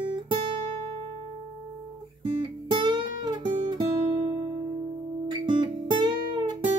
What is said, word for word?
(no speech)